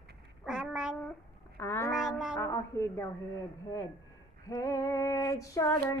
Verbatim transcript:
Man. Ah, oh, head daw, head, head. Head, shoulder,